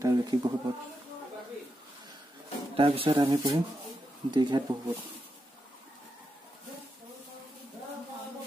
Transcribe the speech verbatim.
directly বহুপদ তাৰপিছত আমি পঢ়িম দীৰ্ঘাত বহুপদ